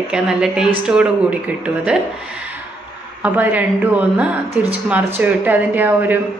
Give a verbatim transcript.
നല്ല ടേസ്റ്റോട് കൂടി കിട്ടും അത്. അപ്പോൾ അത് രണ്ടും ഒന്ന് തിരിച്ച് മറിച്ച് വിട്ട് അതിൻ്റെ ആ ഒരു